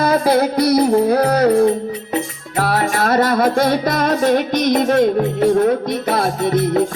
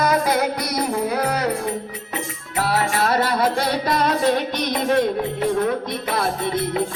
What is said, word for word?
बेटी रे गाना रहा बेटा बेटी रे रोटी का